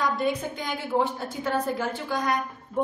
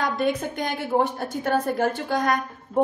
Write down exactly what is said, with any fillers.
आप देख सकते हैं कि गोश्त अच्छी तरह से गल चुका है।